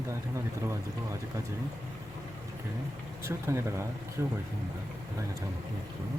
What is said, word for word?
한다는 생각이 들어가지고 아직까지 이렇게 수육탕에다가 키우고 있습니다. 고양이가 잘 먹게 있고.